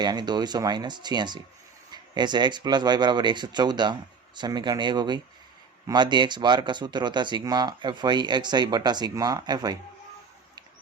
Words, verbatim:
यानी दो सौ माइनस छियासी। ऐसे x प्लस वाई बराबर एक सौ चौदह समीकरण एक हो गई। माध्य x बार का सूत्र होता है सिग्मा एफ आई एक्स आई बटा सिग्मा एफ आई।